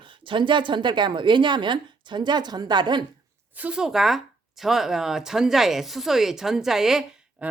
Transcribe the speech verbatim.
전자전달감, 왜냐하면 전자전달은 수소가 저, 어, 전자에 수소의 전자에